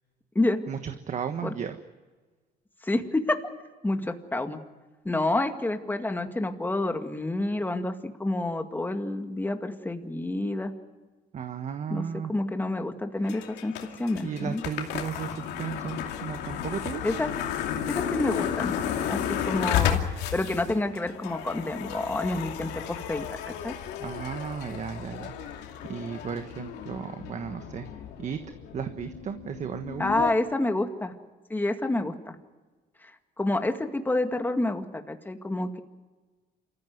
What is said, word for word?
Ya, muchos traumas, ¿por qué? ya. Sí, muchos traumas. No, es que después de la noche no puedo dormir o ando así como todo el día perseguida. No sé, Ah, como que no me gusta tener esa sensación, ¿me y las entiendes? películas de suspenso no tampoco te gustan. Esas, esas sí me gustan, así como, pero que no tenga que ver como con demonios ni gente poseída, ¿cachai? Ah, ya, ya, ya. Y por ejemplo, bueno, no sé, It, ¿la has visto? Esa igual me gusta. Ah, esa me gusta, sí, esa me gusta. Como ese tipo de terror me gusta, ¿cachai? Como que